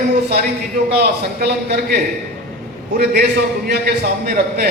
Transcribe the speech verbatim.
वो सारी चीज़ों का संकलन करके पूरे देश और दुनिया के सामने रखते हैं।